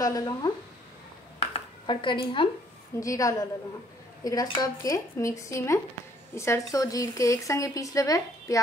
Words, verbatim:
ले लो हाँ और करी हम जीरा ले लो हाँ। एकरा सबके मिक्सी में सरसों जीर के एक संगे पीस लेबे।